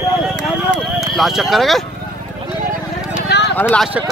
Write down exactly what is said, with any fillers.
Last चक्कर है क्या? अरे लास्ट चक्कर